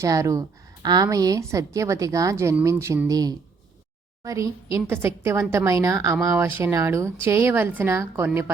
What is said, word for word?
ఇచ్చారు. ఆమెయే సత్యవతిగా జన్మించింది. మరి ఇంత శక్తివంతమైన అమావాస్య నాడు చేయవలసిన కొన్ని